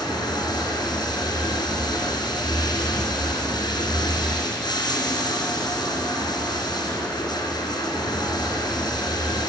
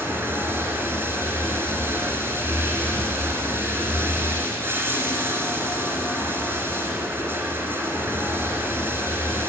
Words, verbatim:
(no speech)